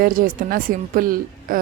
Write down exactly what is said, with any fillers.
share చేస్తున్న simple